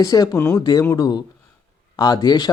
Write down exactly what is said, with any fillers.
యోసేపును దేవుడు ఆ దేశ